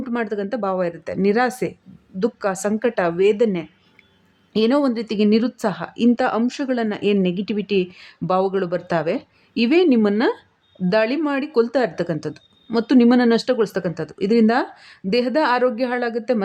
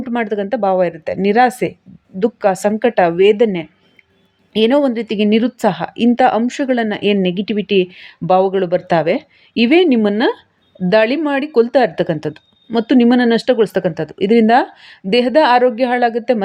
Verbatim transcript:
ಉಂಟು ಮಾಡ್ತಕ್ಕಂಥ ಭಾವ ಇರುತ್ತೆ. ನಿರಾಸೆ, ದುಃಖ, ಸಂಕಟ, ವೇದನೆ, ಏನೋ ಒಂದು ರೀತಿಗೆ ನಿರುತ್ಸಾಹ, ಇಂಥ ಅಂಶಗಳನ್ನು ಏನು ನೆಗೆಟಿವಿಟಿ ಭಾವಗಳು ಬರ್ತಾವೆ, ಇವೇ ನಿಮ್ಮನ್ನು ದಾಳಿ ಮಾಡಿ ಕೊಲ್ತಾ ಇರ್ತಕ್ಕಂಥದ್ದು ಮತ್ತು ನಿಮ್ಮನ್ನು ನಷ್ಟಗೊಳಿಸ್ತಕ್ಕಂಥದ್ದು. ಇದರಿಂದ ದೇಹದ ಆರೋಗ್ಯ ಹಾಳಾಗುತ್ತೆ.